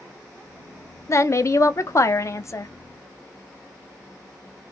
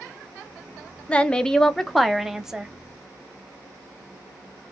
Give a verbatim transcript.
Then maybe you won't require an answer.